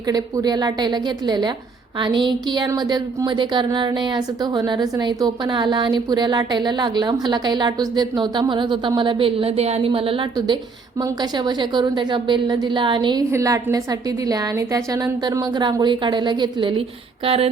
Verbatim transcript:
इकडे पुऱ्या लाटायला घेतलेल्या आणि कियानमध्ये मध्ये करणार नाही असं तर होणारच नाही. तो पण आला आणि पुऱ्या लाटायला लागला. मला काही लाटूच देत नव्हता, म्हणत होता मला बेलणं दे आणि मला लाटू दे. मग कशा बशा करून त्याच्या बेलणं दिला आणि लाटण्यासाठी दिल्या आणि त्याच्यानंतर मग रांगोळी काढायला घेतलेली. कारण